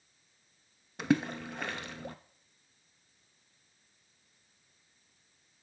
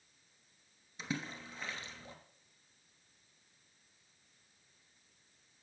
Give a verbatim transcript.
(no speech)